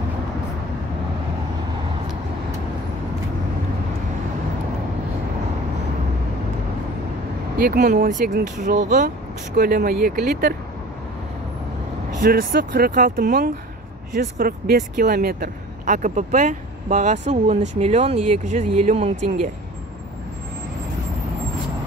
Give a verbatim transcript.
екі мың он сегізінші жылғы күш көлемі екі литр, жүрісі қырық алты мың жүз қырық бес километр. А К П П бағасы он үш миллион екі жүз елу мың теңге.